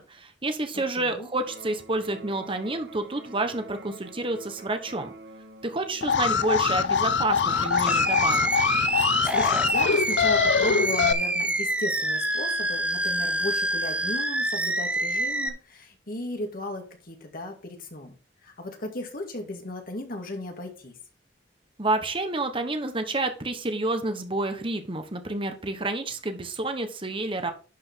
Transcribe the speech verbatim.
Если все же хочется использовать мелатонин, то тут важно проконсультироваться с врачом. Ты хочешь узнать больше о безопасном применении добавок? Слушай, я бы сначала попробовала, наверное, естественные способы, например, больше гулять днем, соблюдать режимы и ритуалы какие-то, да, перед сном. А вот в каких случаях без мелатонина уже не обойтись? Вообще мелатонин назначают при серьезных сбоях ритмов, например, при хронической бессоннице или